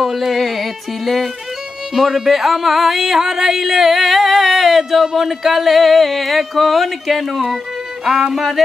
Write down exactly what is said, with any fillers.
বলেছিলে মরবে আমায় হারাইলে যৌবন কালে, এখন কেন আমারে